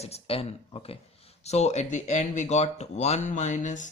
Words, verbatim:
it's n. Okay, so at the end we got one minus